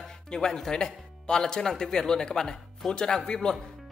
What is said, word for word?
Như các bạn nhìn thấy này, toàn là chức năng tiếng Việt luôn này các bạn này, full chức năng vê i pê luôn.